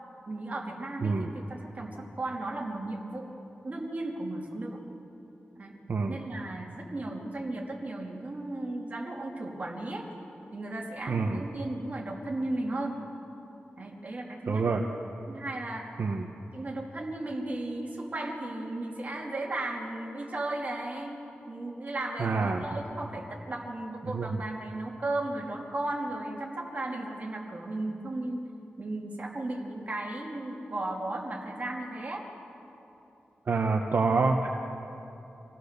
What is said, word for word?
mình nghĩ ở Việt Nam ấy, thì việc chăm sóc chồng sóc con nó là một nhiệm vụ đương nhiên của người phụ nữ. Đấy. Ừ. Nên là rất nhiều những doanh nghiệp, rất nhiều những giám đốc, ông chủ quản lý ấy, thì người ta sẽ ừ. ưu tiên những người độc thân như mình hơn. Đấy, đấy là cái thứ nhất. Thứ hai là ừ. những người độc thân như mình thì xung quanh thì mình sẽ dễ dàng đi chơi này, đi làm về à. thì không phải tất bật một bằng vài ngày nấu cơm rồi đón con rồi chăm sóc gia đình rồi nhà cửa, mình không mình sẽ không bị những cái gò bó và thời gian như thế. À, có